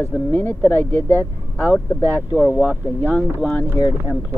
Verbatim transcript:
The minute that I did that, out the back door walked a young blonde-haired employee.